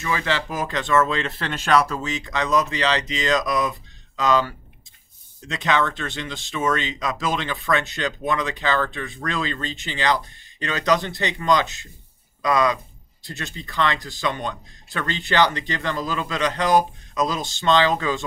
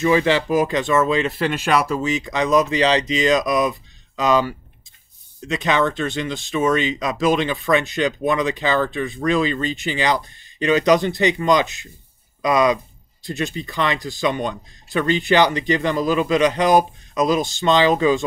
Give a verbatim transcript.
enjoyed that book as our way to finish out the week. I love the idea of um, the characters in the story uh, building a friendship, one of the characters really reaching out. You know, it doesn't take much uh, to just be kind to someone, to reach out and to give them a little bit of help. A little smile goes